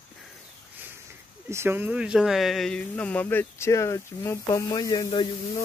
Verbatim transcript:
Sống núi dài nằm ở đây chơi, chúng nó bấm mấy giờ đó dùng nó